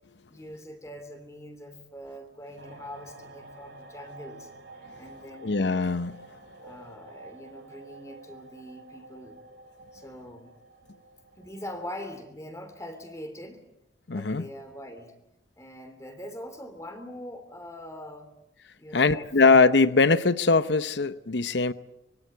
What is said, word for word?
use it as a means of uh, going and harvesting it from the jungles, and then uh, Yeah. uh, you know bringing it to the people. So these are wild, they are not cultivated, but Mm-hmm. they are wild. And uh, there's also one more uh, you And know uh, the benefits of is uh, the same.